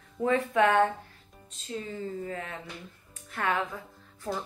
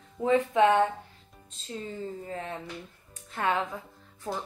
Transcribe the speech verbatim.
we prefer to um, have for